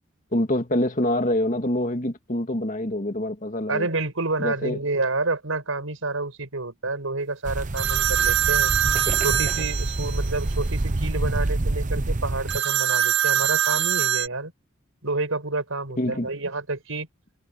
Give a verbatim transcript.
तुम तो पहले सुना रहे हो ना, तो लोहे की तो तुम तो बना ही दोगे, तुम्हारे पास अलग अरे है। बिल्कुल बना जैसे देंगे यार, अपना काम ही सारा उसी पे होता है, लोहे का सारा काम हम कर लेते हैं। छोटी सी सु, मतलब छोटी सी कील बनाने से लेकर के पहाड़ तक हम बना देते हैं, हमारा काम ही यही है यार। लोहे का पूरा काम होता ठीक है है। भाई, यहाँ तक कि